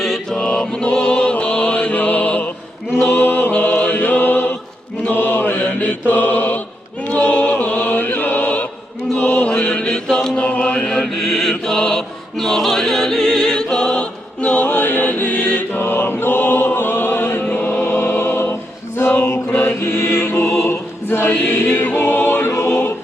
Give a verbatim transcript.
Многая, многая, многое лето, многое, многое лето, многое лето, многое лето, многое лето, многое за Україну, за її волю.